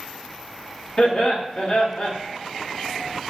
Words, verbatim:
(no speech)